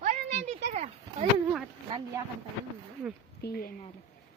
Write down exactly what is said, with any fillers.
Oye, nandito ka. Ayun, nandi akan tayo. Tiye nga.